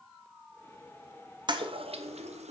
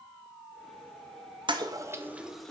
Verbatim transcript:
(no speech)